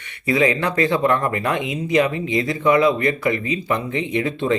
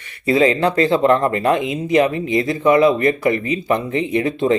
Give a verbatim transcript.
இதில் என்ன பேச போகிறாங்க அப்படின்னா, இந்தியாவின் எதிர்கால உயர்கல்வியின் பங்கை எடுத்துரை